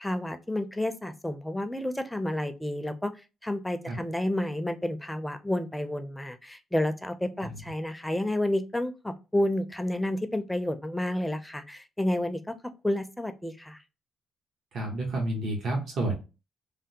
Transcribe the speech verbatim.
ภาวะที่มันเครียดสะสมเพราะว่าไม่รู้จะทำอะไรดีแล้วก็ทำไปจะครับทำได้ไหมมันเป็นภาวะวนไปวนมาเดี๋ยวเราจะเอาไปปรับใช้ครับนะคะยังไงวันนี้ต้องขอบคุณคำแนะนำที่เป็นประโยชน์มากๆเลยล่ะค่ะยังไงวันนี้ก็ขอบคุณและสวัสดีค่ะครับด้วยความยินดีครับสวัส